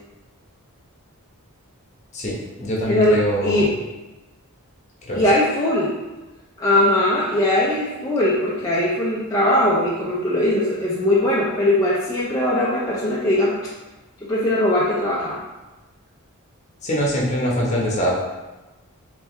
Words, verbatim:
Sí, yo también Pero, creo, y, creo y eso. hay full. Ajá, y hay full, porque hay full trabajo, y como tú lo dices, es muy bueno, pero igual siempre va a haber una persona que diga, yo prefiero robar que trabajar. Sí, no, siempre hay una fuente de deseo.